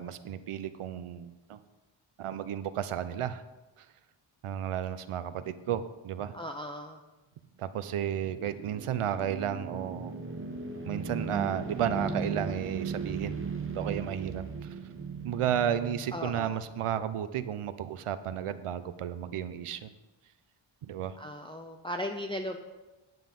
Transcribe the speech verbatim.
Mas pinipili kong ano, ah, maging bukas sa kanila. Lalong lalo na sa mga kapatid ko, 'di ba? Oo. Tapos, eh, kahit minsan nakakailang o minsan, ah, 'di ba nakakailang, eh, sabihin o kaya mahirap. Kumbaga iniisip ko na mas Oo. makakabuti kung mapag-usapan agad bago pa lumaki yung issue, 'di ba? Oo, para hindi na lum